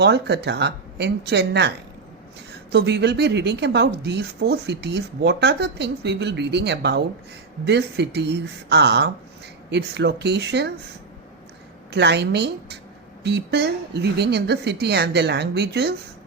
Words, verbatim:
Kolkata and Chennai. So we will be reading about these four cities. What are the things we will be reading about these cities are its locations, climate, people living in the city and their languages,